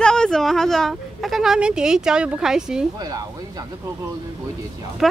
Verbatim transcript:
知道为什么？他说他刚刚那边跌一跤就不开心。不会啦，我跟你讲，这扣扣那边不会跌跤。